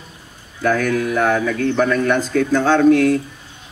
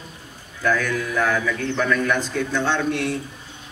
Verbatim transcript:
Dahil uh, nag-iiba na yung landscape ng Army,